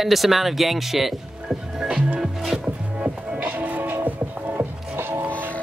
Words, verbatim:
Tremendous amount of gang shit.